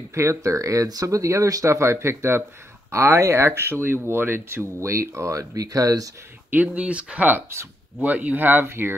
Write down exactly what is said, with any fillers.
Panther. And some of the other stuff I picked up, I actually wanted to wait on, because in these cups, what you have here